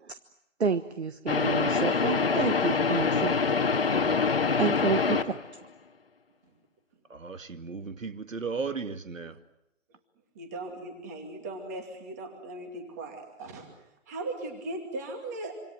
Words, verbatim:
Thank you, Scamnesha. Thank you, Quincy. And thank you, Coach. Oh, she moving people to the audience now. You don't, you, hey, you don't mess, you don't, let me be quiet. How did you get down there?